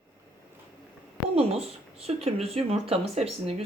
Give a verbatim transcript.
Unumuz, sütümüz, yumurtamız hepsini güzel